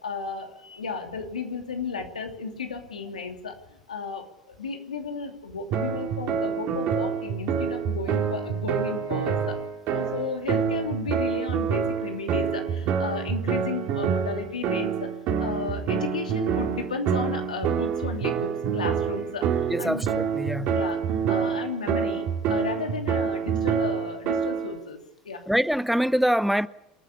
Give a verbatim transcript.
uh, yeah, the, we will send letters instead of emails. Uh, we, we will wo- we will for, uh, go for walking instead of going for going in cars. Uh, so healthcare would be really on basic remedies, uh, increasing uh, mortality rates. Uh, education would depends on uh, books only, books, classrooms, uh, Yes, and absolutely. Yeah. yeah, uh, and memory uh, rather than uh, digital uh, digital sources. Yeah. Right. And coming to the my